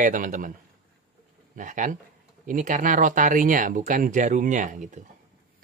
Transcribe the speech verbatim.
ya teman-teman. Nah kan, ini karena rotarinya bukan jarumnya gitu.